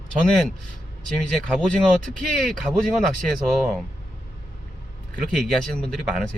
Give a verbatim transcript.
저는 지금 이제 갑오징어, 특히 갑오징어 낚시에서 그렇게 얘기하시는 분들이 많으세요.